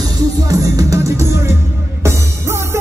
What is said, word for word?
(no speech)